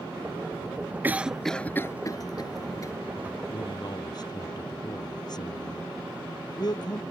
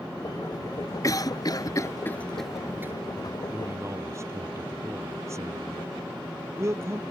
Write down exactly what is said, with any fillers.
You